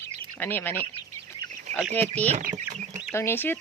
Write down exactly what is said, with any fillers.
มานี่มานี่โอเคจิ๊กตรงนี้ชื่อ